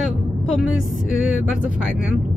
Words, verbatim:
Pomysł bardzo fajny.